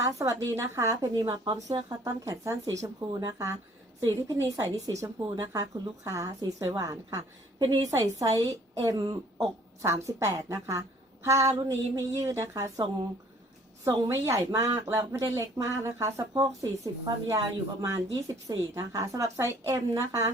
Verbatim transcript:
สวัสดีนะคะเพนนีมาพร้อมเสื้อคอตตอนแขนสั้นสีชมพูนะคะสีที่เพนนีใส่นี่สีชมพูนะคะคุณลูกค้าสีสวยหวานค่ะเพนนีใส่ไซส์ เอ็ม อกสามสิบแปดนะคะผ้ารุ่นนี้ไม่ยืดนะคะทรงทรงไม่ใหญ่มากแล้วไม่ได้เล็กมากนะคะสะโพกสี่สิบความยาวอยู่ประมาณยี่สิบสี่นะคะสำหรับไซส์ เอ็ม นะคะ